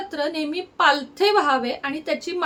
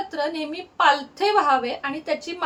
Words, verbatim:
नेहमी पालथे व्हावे आणि त्याची